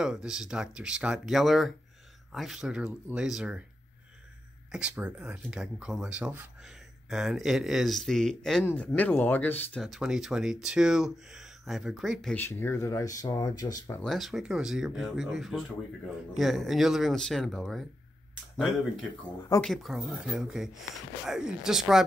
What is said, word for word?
Hello, this is Doctor Scott Geller, eye flutter laser expert, I think I can call myself. And it is the end, middle August uh, twenty twenty-two. I have a great patient here that I saw just, what, last week or was it a year yeah, week before? Just a week ago. Yeah, and you're living with Sanibel, right? I live in Cape Coral. Oh, Cape Coral, okay, okay. Uh, describe